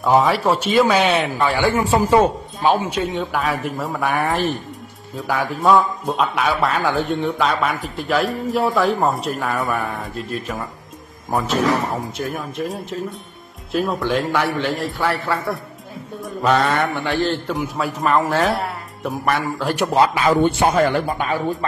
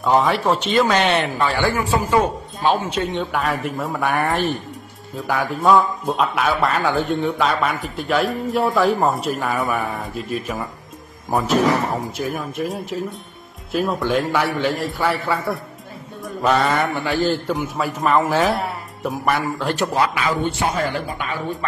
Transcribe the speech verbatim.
Hỏi có chia mèn rồi ở đây nhung sông tu máu mình chơi ngược đài thì mới mà đài ngược đài thì mò bữa ắt đại bán là lấy dương ngược đại bán thì thì giấy do tới mòn chơi nào và dư dư chẳng ạ mòn chơi mà ông chơi nhau chơi nhau chơi nó chơi nó phải lên đây phải lên ấy khai khai thôi và mình đây tùm thay thầm nè tùm bànให้cho bọt đào ruồi soi ở lấy bọt đào ruồi